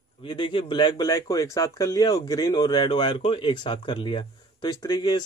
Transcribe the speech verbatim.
ये देखिए black black को एक साथ कर लिया और ग्रीन और रेड वायर को एक साथ कर लिया। तो इस तरीके से